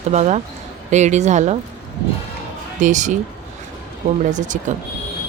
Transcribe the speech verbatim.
तर बघा रेडी झालं देशी कोंबड्याचं चिकन.